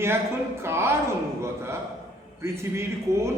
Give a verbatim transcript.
এখন কার অনুগতা? পৃথিবীর কোন